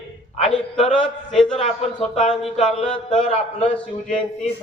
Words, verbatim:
आणि तरच हे जर आपण स्वतः अंगीकारलं तर आपलं शिवजयंती